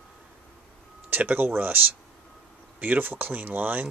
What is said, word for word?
Typical Russ. Beautiful clean lines.